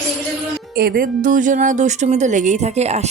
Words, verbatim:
এদের দুজনের দুষ্টুমি তো লেগেই থাকে।